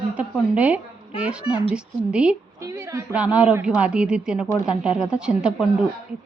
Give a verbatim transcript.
చింతపండే టేస్ట్ని అందిస్తుంది. ఇప్పుడు అనారోగ్యం అది ఇది తినకూడదు అంటారు కదా, చింతపండు